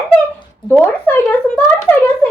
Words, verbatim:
Doğru söylüyorsun, doğru söylüyorsun.